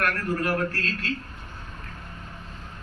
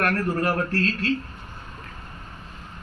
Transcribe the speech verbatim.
रानी दुर्गावती ही थी।